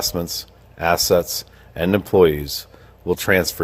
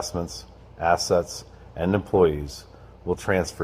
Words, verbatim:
investments, assets, and employees will transfer